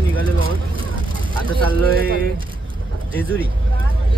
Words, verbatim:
निघालेलो आहोत. आता चाललोय जेजुरी.